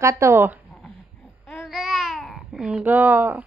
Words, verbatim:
Kata. Enggak. Enggak.